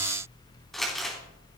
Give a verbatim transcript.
(no speech)